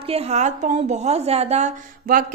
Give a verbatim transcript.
आपके हाथ पांव बहुत ज़्यादा वक्त